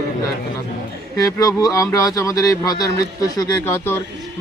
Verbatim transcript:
হে প্রভু, আমরা আজ আমাদের এই ভ্রাতার মৃত্যু শোকে কাতর,